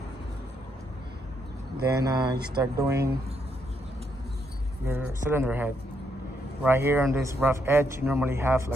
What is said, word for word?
Then uh, you start doing your cylinder head. Right here on this rough edge, you normally have like